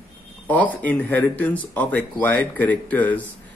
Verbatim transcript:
of inheritance of acquired characters